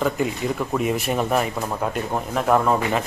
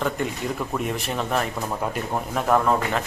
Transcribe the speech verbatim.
இருக்கக்கூடிய விஷயங்கள் தான் இப்போ நம்ம காட்டியிருக்கோம். என்ன காரணம் அப்படின்னா